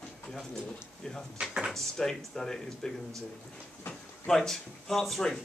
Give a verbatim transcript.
You haven't. You haven't. State that it is bigger than zero. Right, part three.